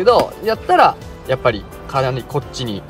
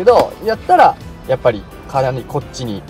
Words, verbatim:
けど、やったら、やっぱりかなりこっちに